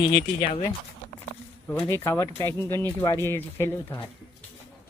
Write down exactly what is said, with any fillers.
হেঁটে যাবে, ওখান থেকে খাবারটা প্যাকিং করে নিয়েছি, বাড়ি এসে খেলেও তো হয়।